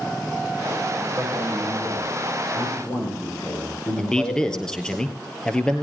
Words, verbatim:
Indeed it is, Mister Jimmy. Have you been